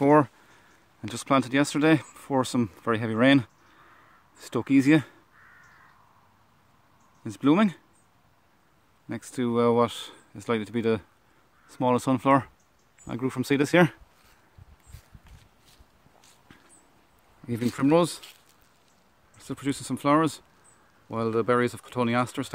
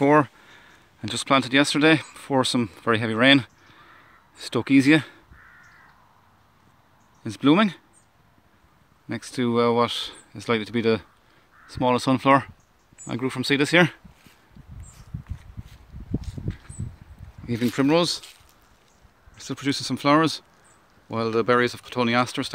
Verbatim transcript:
before and just planted yesterday before some very heavy rain. Stokesia is blooming next to uh, what is likely to be the smallest sunflower I grew from seed this year. Evening primrose still producing some flowers, while the berries of Cotoneaster